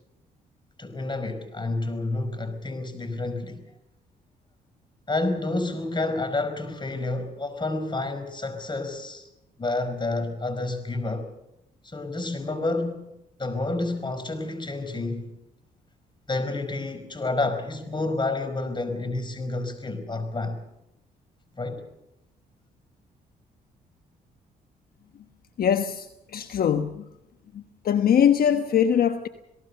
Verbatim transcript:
to innovate and to look at things differently. And those who can adapt to failure often find success where there others give up. So just remember the world is constantly changing. The ability to adapt is more valuable than any single skill or plan, right? Yes, it's true. The major failure of